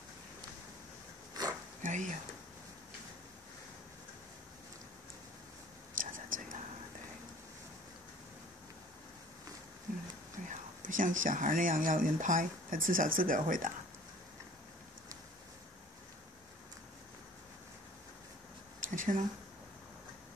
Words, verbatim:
Aí, ó.眨眨嘴啊，对。嗯，对好，不像小孩那样要人拍，他至少自个儿会打。想吃吗？